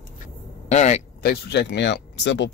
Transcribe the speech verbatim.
All right. Thanks for checking me out. Simple.